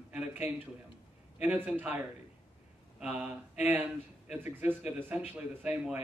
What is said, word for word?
and it came to him in its entirety. Uh, and it's existed essentially the same way